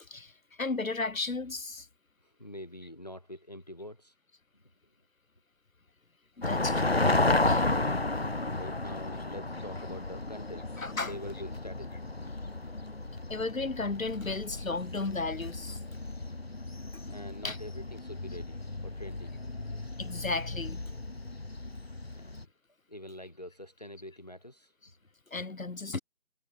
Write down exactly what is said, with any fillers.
And better actions. Maybe not with empty words. That's true. Right now, let's talk about the content's evergreen strategy. Evergreen content builds long term values. And not everything should be ready or trending. Exactly. And even like the sustainability matters. And consistent.